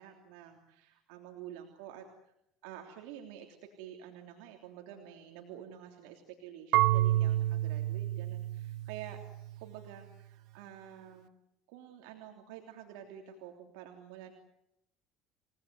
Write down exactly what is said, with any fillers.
ng, ah, magulang ko at, ah, actually may expecta ano na nga, eh, kumbaga may nabuo na nga silang speculation dahil hindi ako naka-graduate gano'n. Kaya kumbaga, ah, kung ano ako kahit naka-graduate ako kung parang mula